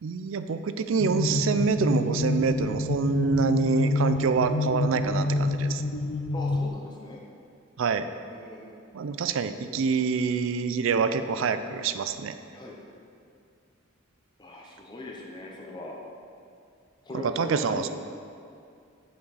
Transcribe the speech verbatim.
いや、僕的によんせんメートルもごせんメートルもそんなに環境は変わらないかなって感じです。ああ、そうなんですね。はい。えまあ、でも確かに息切れは結構早くしますね。ー、はい。ああ、すごいですね、それは。これなんか、はたけさんは、